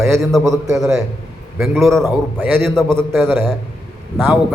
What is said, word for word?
ಭಯದಿಂದ ಬದುಕ್ತಾ ಇದ್ದಾರೆ ಬೆಂಗಳೂರವ್ರು. ಅವರು ಭಯದಿಂದ ಬದುಕ್ತಾ ಇದ್ದಾರೆ. ನಾವು